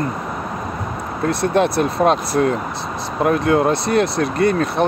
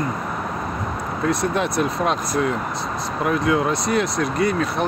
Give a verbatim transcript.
Председатель фракции «Справедливая Россия» Сергей Михайлович